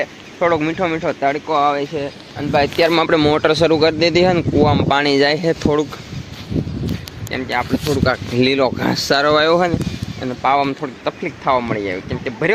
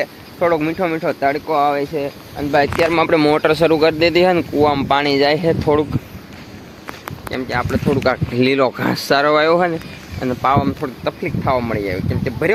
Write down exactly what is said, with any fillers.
થોડોક મીઠો મીઠો તડકો આવે છે અને ભાઈ અત્યારમાં આપણે મોટર શરૂ કરી દીધી છે ને કૂવામાં પાણી જાય છે થોડુંક, કેમ કે આપણે થોડુંક આ લીલો ઘાસ સારો આવ્યો હોય ને અને પાવામાં થોડીક તકલીફ થવા મળી આવે, કેમ કે